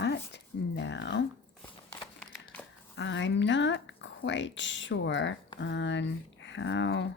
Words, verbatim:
Now, I'm not quite sure on how